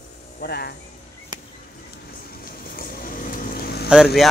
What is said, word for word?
அதற்கு